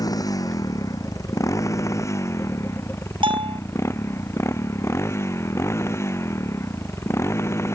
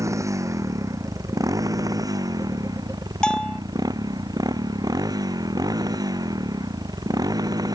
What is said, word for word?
(no speech)